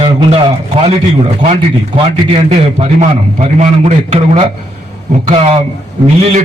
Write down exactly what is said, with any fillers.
కాకుండా క్వాలిటీ కూడా quantity quantity అంటే పరిమాణం పరిమాణం కూడా ఎక్కడ కూడా ఒక మిల్లీ